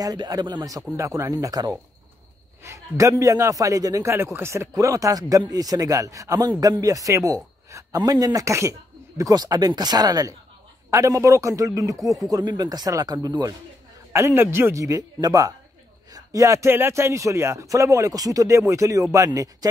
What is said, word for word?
yale be adam la man sakunda kuna ni nakaro Gambia nga fale janen kale ko kasere kuran ta Gambia Senegal amang Gambia febo amanya nakake because aben kasara lale adama baro kantol dundi ko ko min ben kasara la kan dundi wol alin nak jiyo jibe na ba ya tela tani solia fola bo ko suto de mo itali yo banne